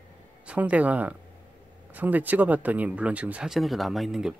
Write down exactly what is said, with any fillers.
성대가 성대 찍어봤더니 물론 지금 사진으로 남아있는 게